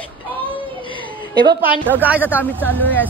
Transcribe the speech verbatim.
हे बघ पाणी. गाइस आता आम्ही चाललोय